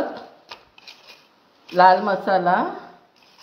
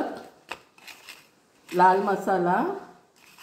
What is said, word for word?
लाल मसाला,